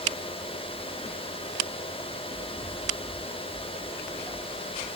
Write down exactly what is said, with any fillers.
(no speech)